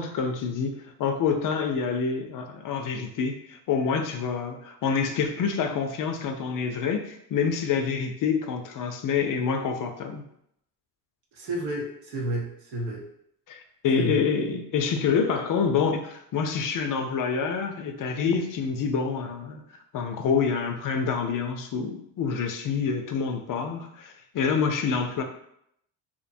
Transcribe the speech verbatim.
comme tu dis, donc autant y aller en, en vérité. Au moins, tu vas, on inspire plus la confiance quand on est vrai, même si la vérité qu'on transmet est moins confortable. C'est vrai, c'est vrai, c'est vrai, Et, c'est vrai. et- et je suis curieux, par contre, bon, moi, si je suis un employeur et t'arrives, tu me dis, bon, euh, en gros, il y a un problème d'ambiance où, où je suis, euh, tout le monde part. Et là, moi, je suis l'employeur.